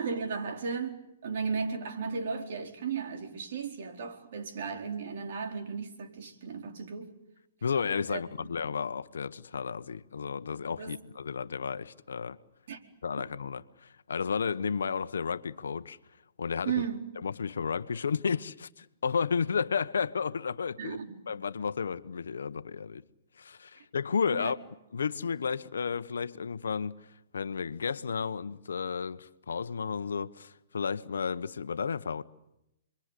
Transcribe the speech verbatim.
trainiere hatte und dann gemerkt habe, ach, Mathe läuft ja, ich kann ja, also ich verstehe es ja doch, wenn es mir halt irgendwie einer nahe bringt und nicht sagt, ich bin einfach zu doof. Ich muss aber ehrlich sagen, mein Mathelehrer war auch der totale Assi. Also das ist auch nie, also der, der war echt äh, für aller Kanone. Also das war der, nebenbei auch noch der Rugby-Coach. Und er hatte, hm. er mochte mich beim Rugby schon nicht. Und, und beim Mathe mochte er mich eher noch eher nicht. Ja, cool. Ja. Willst du mir gleich äh, vielleicht irgendwann, wenn wir gegessen haben und äh, Pause machen und so, vielleicht mal ein bisschen über deine Erfahrung